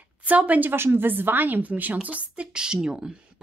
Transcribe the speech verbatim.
Co będzie Waszym wyzwaniem w miesiącu styczniu?